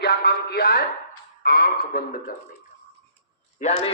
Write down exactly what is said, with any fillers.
क्या काम किया है? आंख बंद करने का, यानी